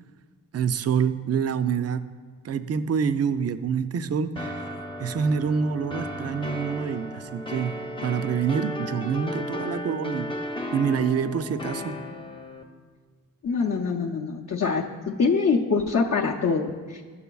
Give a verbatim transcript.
al sol, la humedad, hay tiempo de lluvia. Con este sol, eso genera un olor extraño en uno de ellos. Así que, para prevenir, yo monté toda la colonia y me la llevé por si acaso. No, no, no, no, no, no. Tú sabes, tú tienes excusa para todo.